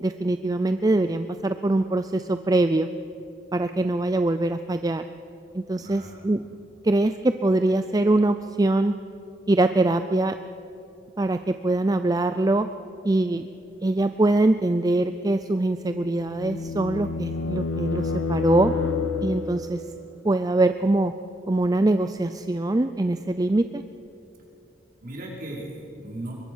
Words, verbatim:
definitivamente deberían pasar por un proceso previo para que no vaya a volver a fallar. Entonces, mm, ¿crees que podría ser una opción ir a terapia para que puedan hablarlo y ella pueda entender que sus inseguridades son lo que, lo que los separó y entonces pueda haber como, como una negociación en ese límite? Mira que no